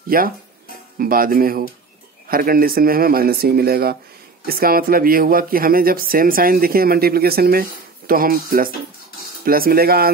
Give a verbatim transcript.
या बाद में हो, हर कंडीशन में हमें माइनस ही मिलेगा। इसका मतलब ये हुआ कि हमें जब सेम साइन दिखे मल्टीप्लिकेशन में तो हम प्लस प्लस मिलेगा